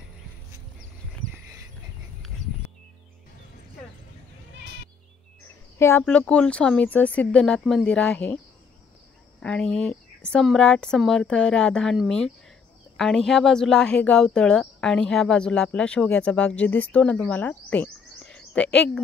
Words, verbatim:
हे आपलं कुलस्वामीचं सिद्धनाथ मंदिर आहे आणि सम्राट समर्थ राधान्मी आणि ह्या बाजूला आहे गावतळ आणि ह्या बाजूला आपला शेवग्याचा बाग जे दिसतो ना तुम्हाला ते. तर एक